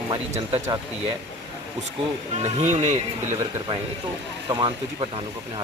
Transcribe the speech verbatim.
हमारी जनता चाहती है उसको नहीं उन्हें डिलीवर कर पाएंगे तो कमान तो जी प्रधानों को अपने हाथ